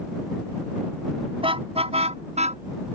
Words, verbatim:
(no speech)